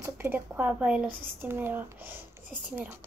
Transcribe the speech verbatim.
soppio di acqua, poi lo sistemerò, sistemerò.